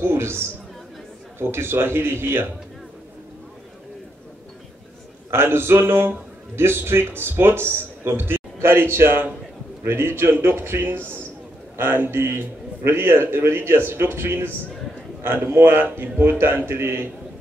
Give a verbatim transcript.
schools for Kiswahili here. And zonal district sports, competition, culture, religion doctrines, and the religious doctrines, and more importantly,